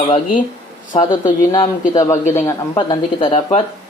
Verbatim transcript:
bagi satu tujuh enam kita bagi dengan empat, nanti kita dapat